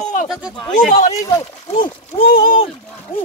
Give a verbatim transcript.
Ô, ô, ô, ô, ô, ô, ô, ô, ô, ô,